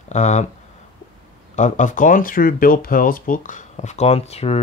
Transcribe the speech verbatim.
Um, I've, I've gone through Bill Pearl's book. I've gone through